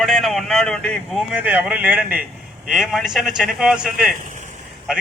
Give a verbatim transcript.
ఎప్పుడైనా ఉన్నాడు అంటే ఈ భూమి మీద ఎవరు లేడండి. ఏ మనిషి అయినా చనిపోవాల్సిందే.